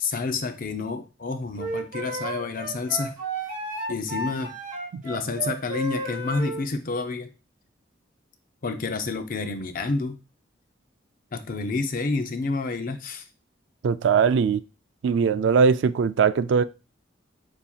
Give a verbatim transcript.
salsa que no, ojo, no cualquiera sabe bailar salsa. Y encima la salsa caleña que es más difícil todavía. Cualquiera se lo quedaría mirando. Hasta le dice, hey, enséñame a bailar. Total, y, y viendo la dificultad que, to-